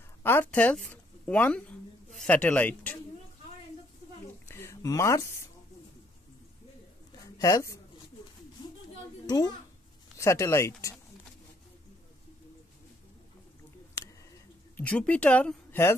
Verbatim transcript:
Earth has one satellite. Mars has two satellites. Jupiter has